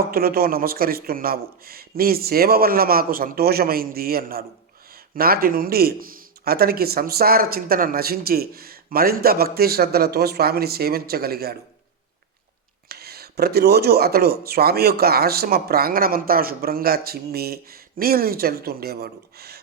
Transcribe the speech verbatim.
భక్తులతో నమస్కరిస్తున్నావు. నీ సేవ వల్ల మాకు సంతోషమైంది అన్నాడు. నాటి నుండి అతనికి సంసార చింతన నశించి మరింత భక్తి శ్రద్ధలతో స్వామిని సేవించగలిగాడు. ప్రతిరోజు అతడు స్వామి యొక్క ఆశ్రమ ప్రాంగణమంతా శుభ్రంగా చిమ్మి నీళ్ళు చల్లుతుండేవాడు.